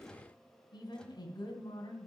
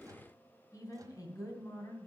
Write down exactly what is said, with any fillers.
Even a good modern